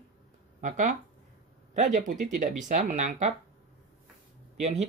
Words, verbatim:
maka Raja Putih tidak bisa menangkap pion hitam.